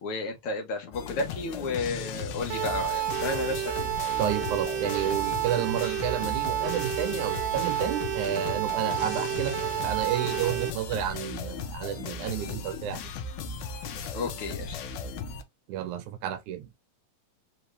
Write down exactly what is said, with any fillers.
وانت ابدأ في بوكو داكي وقول لي بقى رأيك. تمام يا باشا. طيب خلاص يعني وكده المره الجايه لما نيجي نتقابل تاني او نتكلم تاني آه انا هبقى احكي لك انا ايه وجهه نظري عن عن الانمي اللي انت قلت لي عليه. اوكي يا شباب، يلا اشوفك على خير.